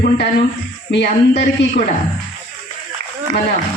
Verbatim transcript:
ఉంటాను. మీ అందరికీ కూడా మన